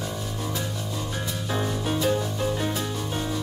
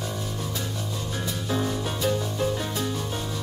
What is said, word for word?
(no speech)